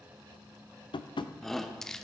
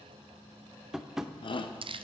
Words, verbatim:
(no speech)